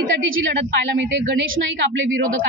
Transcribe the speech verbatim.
तटीची लढत पाहायला मिळते. गणेश नाईक आपले विरोधक